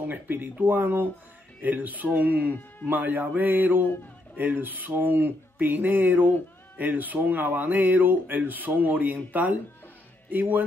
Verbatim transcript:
son espirituano, el son mayavero, el son pinero, el son habanero, el son oriental. Y bueno,